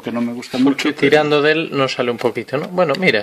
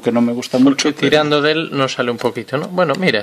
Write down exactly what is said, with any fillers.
que no me gusta mucho. Porque tirando pero... de él no sale un poquito, ¿no? Bueno, mira.